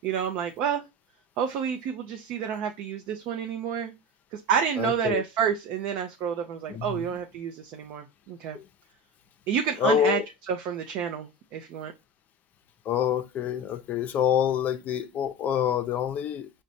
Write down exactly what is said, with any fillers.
You know, I'm like, well, hopefully people just see that I don't have to use this one anymore. Because I didn't know that Okay. at first, and then I scrolled up and was like, oh, you Mhm. don't have to use this anymore. Okay. You can unadd Oh, yourself from the channel if you want. okay, okay. So like the o- uh, the only